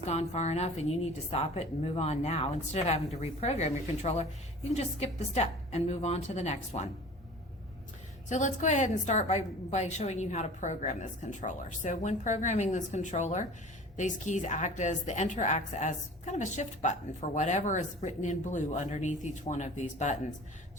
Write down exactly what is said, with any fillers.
gone far enough and you need to stop it and move on now, instead of having to reprogram your controller, you can just skip the step and move on to the next one. So let's go ahead and start by, by showing you how to program this controller. So when programming this controller, these keys act as, the enter acts as kind of a shift button for whatever is written in blue underneath each one of these buttons.